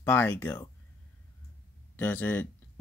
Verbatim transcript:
Bigo? Does it